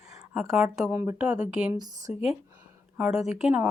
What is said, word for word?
ಆ ಕಾರ್ಡ್ ತೊಗೊಂಡ್ಬಿಟ್ಟು ಅದು ಗೇಮ್ಸ್ಗೆ ಆಡೋದಕ್ಕೆ ನಾವು